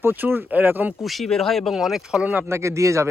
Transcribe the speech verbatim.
প্রচুর এরকম কুশি বের হয় এবং অনেক ফলন আপনাকে দিয়ে যাবে।